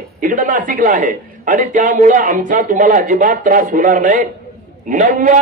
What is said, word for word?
इकडे नाशिकला आहे आणि त्यामुळं आमचा तुम्हाला अजिबात त्रास होणार नाही. नव्वद